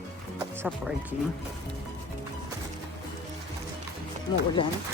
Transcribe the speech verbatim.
sa parking. Umuulan.